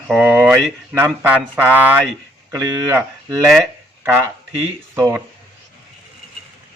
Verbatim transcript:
หอยน้ำตาลทรายเกลือและกะทิสด